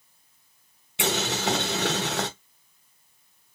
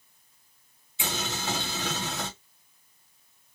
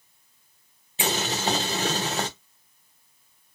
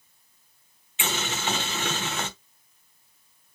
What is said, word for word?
(no speech)